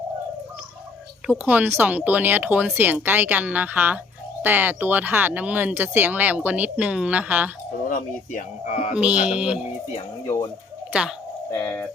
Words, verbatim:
ทุกคนสองตัวนี้โทนเสียงใกล้กันนะคะแต่ตัวถาดน้ำเงินจะเสียงแหลมกว่านิดนึงนะคะตรงนู้นเรามีเสียงอ่าตัวถาดน้ำเงินมีเสียงโยนจ้ะแต่